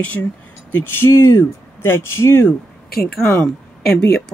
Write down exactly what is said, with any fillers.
that you, that you can come and be a